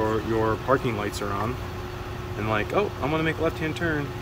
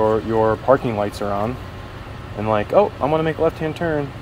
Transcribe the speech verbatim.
or your parking lights are on, and like, oh, I want to make a left-hand turn.